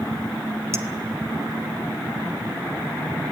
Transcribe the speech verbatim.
(no speech)